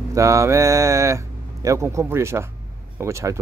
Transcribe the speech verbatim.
그 다음에 에어컨 컴프레셔 이거 잘